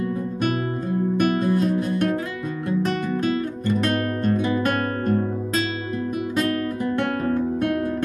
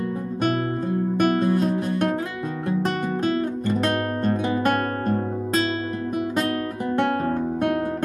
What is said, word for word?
(no speech)